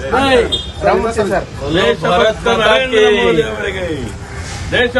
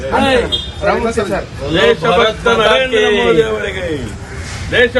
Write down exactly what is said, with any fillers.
ದೇಶಭಕ್ತ ನರೇಂದ್ರ ಮೋದಿ ಅವರಿಗೆ ದೇಶ